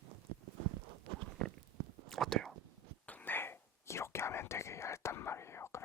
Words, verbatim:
어때요? 근데 이렇게 하면 되게 얇단 말이에요. 그래